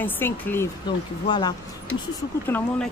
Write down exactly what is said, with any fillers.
cinq livres. Donc voilà.